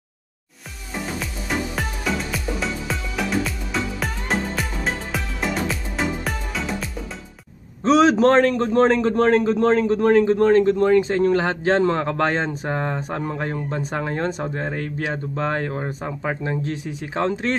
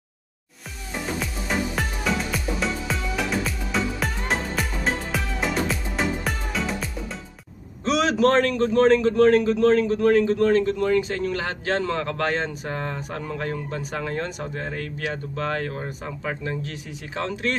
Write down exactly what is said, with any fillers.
Good morning, good morning, good morning, good morning, good morning, good morning, good morning sa inyong lahat dyan mga kabayan sa saan man kayong bansa ngayon, Saudi Arabia, Dubai, or sa part ng G C C countries.